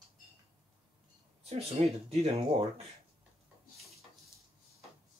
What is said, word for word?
Seems to me that didn't work.